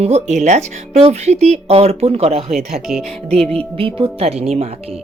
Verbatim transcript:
এলাচ প্রভৃতি অর্পণ করা হয়ে থাকে দেবী বিপত্তারিণী মাকে।